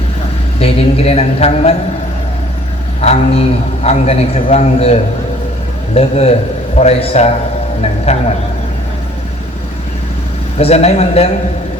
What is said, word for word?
दैदेनगिरि नोंथांमोन, आंनि आंगोनिख्रुइबो आंगो लोगो फरायसा नोंथांमोन, गोजोननाय मोनदों